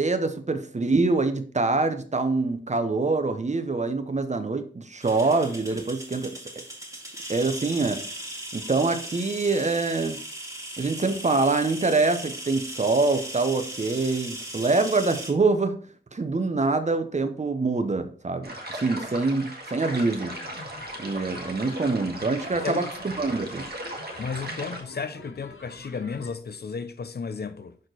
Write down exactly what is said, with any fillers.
cedo, é super frio, aí de tarde tá um calor horrível, aí no começo da noite chove, daí depois esquenta. É assim, é. Então aqui é, a gente sempre fala, ah, não interessa que tem sol, que tá ok, tipo, leva o guarda-chuva, porque do nada o tempo muda, sabe? Assim, sem, sem aviso. É, é muito comum, então a gente acaba acostumando. Assim. Mas o tempo, você acha que o tempo castiga menos as pessoas aí? Tipo assim, um exemplo.